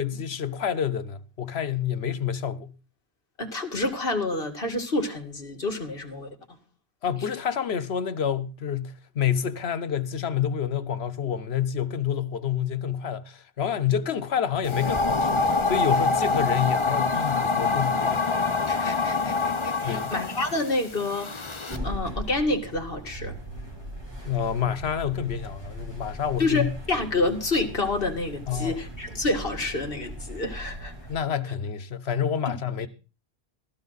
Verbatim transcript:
鸡是快乐的呢？我看也没什么效果。呃，它不是快乐的，它是速成鸡，就是没什么味道。啊，不是，它上面说那个就是每次看到那个鸡上面都会有那个广告说我们的鸡有更多的活动空间，更快乐。然后啊，你这更快乐好像也没更好吃，所以有时候鸡和人一样，还要第一对，玛莎的那个，嗯，organic 的好吃。呃，玛莎那我更别想了，就是玛莎我就是价格最高的那个鸡，哦，是最好吃的那个鸡。那那肯定是，反正我玛莎没